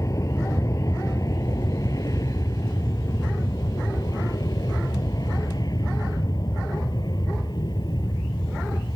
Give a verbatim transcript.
(no speech)